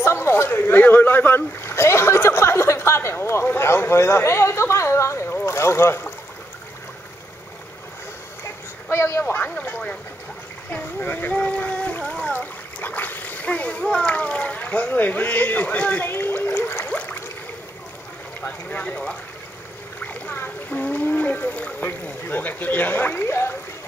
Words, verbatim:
心喎。你要去拉翻？你去捉翻佢翻嚟好喎。有佢啦。你去捉翻佢翻嚟好喎。有佢。我有嘢玩咁過癮。睇嚟啲。大青蛙呢度啦。佢唔佢隻腳嘢咩？